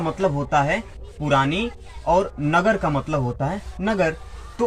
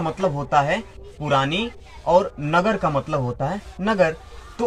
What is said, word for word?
मतलब होता है पुरानी और नगर का मतलब होता है नगर। तो